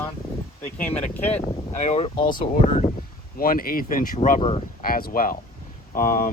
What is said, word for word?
They came in a kit, and I also ordered one eighth inch rubber as well. Um,